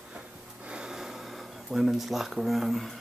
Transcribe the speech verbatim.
Women's locker room.